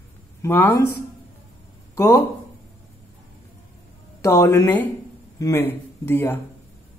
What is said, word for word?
मांस को तौलने में दिया।